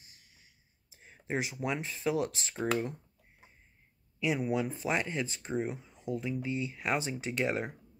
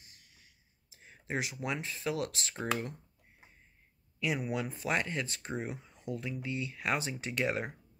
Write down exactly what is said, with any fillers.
There's one Phillips screw and one flathead screw holding the housing together.